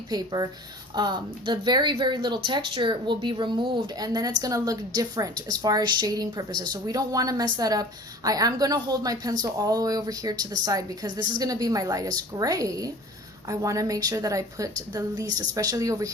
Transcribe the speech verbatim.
paper, um, the very, very little texture will be removed, and then it's going to look different as far as shading purposes. So we don't want to mess that up. I am going to hold my pencil all the way over here to the side because this is going to be my lightest gray. I want to make sure that I put the least, especially over here.